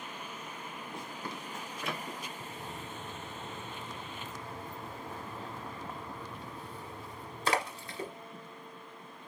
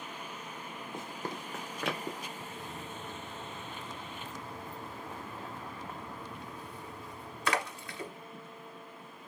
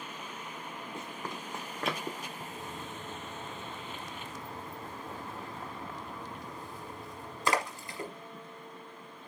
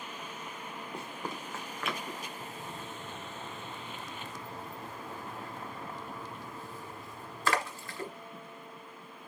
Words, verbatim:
(no speech)